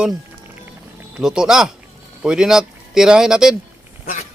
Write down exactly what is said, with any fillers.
Luto na. Pwede na tirahin natin.